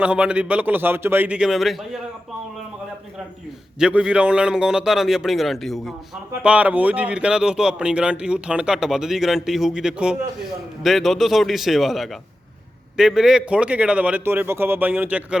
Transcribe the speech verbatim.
ਹਵਾਨੇ ਦੀ ਬਿਲਕੁਲ ਸਭ ਚ ਬਾਈ ਦੀ ਕਿਵੇਂ ਵੀਰੇ ਬਾਈ ਯਾਰ ਆਪਾਂ ਆਨਲਾਈਨ ਮੰਗਾਲੇ ਆਪਣੀ ਗਾਰੰਟੀ ਹੋਊ ਜੇ ਕੋਈ ਵੀਰ ਆਨਲਾਈਨ ਮੰਗਾਉਂਦਾ ਧਾਰਾਂ ਦੀ ਆਪਣੀ ਗਾਰੰਟੀ ਹੋਊਗੀ ਭਾਰ ਬੋਝ ਦੀ ਵੀਰ ਕਹਿੰਦਾ ਦੋਸਤੋ ਆਪਣੀ ਗਾਰੰਟੀ ਹੋਊ ਥਣ ਘੱਟ ਵੱਧ ਦੀ ਗਾਰੰਟੀ ਹੋਊਗੀ ਦੇਖੋ ਦੇ ਦੁੱਧ ਤੁਹਾਡੀ ਸੇਵਾ ਦਾਗਾ ਤੇ ਵੀਰੇ ਖੋਲ ਕੇ ਕਿਹੜਾ ਦੁਬਾਰੇ ਤੋਰੇ ਪੱਖੋਂ ਬਾਈਆਂ ਨੂੰ ਚੈੱਕ ਕਰੋ